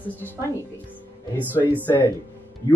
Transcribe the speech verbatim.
disponíveis. É isso aí, Celi.